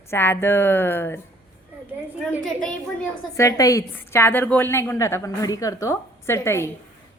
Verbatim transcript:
चादर. चटईच. चादर गोल नाही गुंडात आपण घडी करतो. चटई.